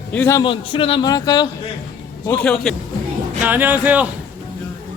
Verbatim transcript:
인사 한번 출연 한번 할까요? 네. 오케이 오케이. 자, 안녕하세요.